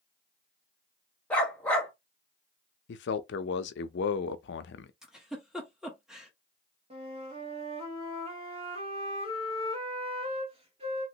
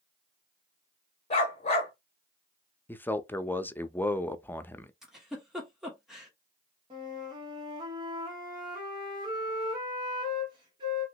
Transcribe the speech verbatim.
He felt there was a woe upon him.